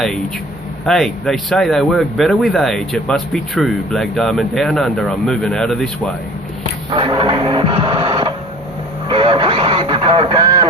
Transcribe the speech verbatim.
age. Hey, they say they work better with age. It must be true. Black Diamond Down Under. I'm moving out of this way. Yeah, appreciate the talk time.